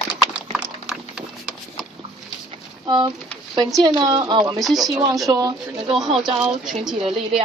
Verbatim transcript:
呃，本届呢，呃，我们是希望说能够号召群体的力量。